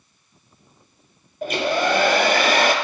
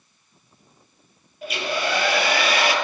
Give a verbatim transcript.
(no speech)